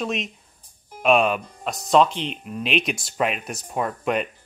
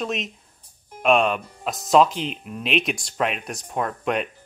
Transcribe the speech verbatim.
actually uh, a Saki naked sprite at this part, but